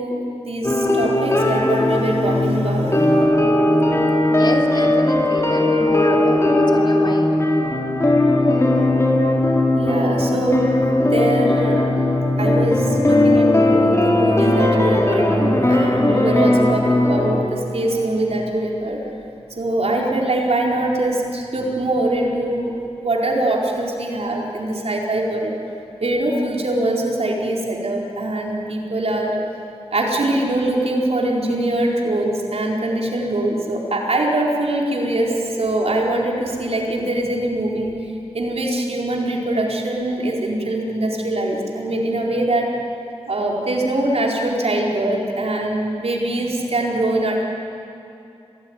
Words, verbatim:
These topics that what we were talking about. Yes, definitely. Tell me more about what's on your mind. Yeah, so there I was looking into the movies that you referred to, and you were also talking about the space movie that you referred. So I feel like why not just look more into what are the options we have in the sci-fi world, where you know future world society is set up and people are actually you know looking for engineered roads and conditioned roads. So I, I got full curious. So I wanted to see like if there is any movie in which human reproduction is inter- industrialized. I mean, in a way that uh, there's no natural childbirth and babies can grow in